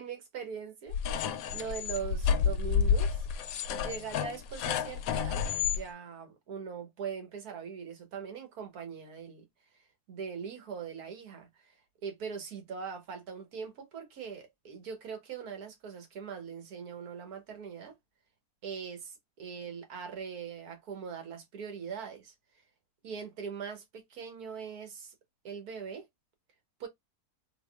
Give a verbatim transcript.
Mi experiencia, lo de los domingos, llega ya después de cierta edad, ya uno puede empezar a vivir eso también en compañía del, del hijo o de la hija. Eh, pero sí, todavía falta un tiempo porque yo creo que una de las cosas que más le enseña a uno la maternidad es el a reacomodar las prioridades. Y entre más pequeño es el bebé, pues